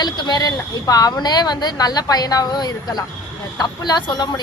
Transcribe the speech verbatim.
மேல இப்ப அவனே வந்து நல்ல பையனாவும் இருக்கலாம், தப்புலாம் சொல்ல முடியாது.